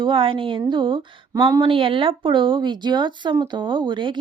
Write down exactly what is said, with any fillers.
ఆయన యందు మమ్మను ఎల్లప్పుడూ విజయోత్సవముతో ఊరేగి